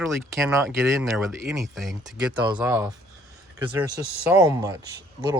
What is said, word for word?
literally cannot get in there with anything to get those off because there's just so much little